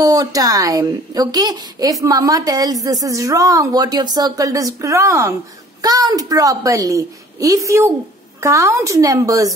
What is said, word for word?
more time. Okay, if mama tells this is wrong, what you have circled is wrong, count properly. If you count numbers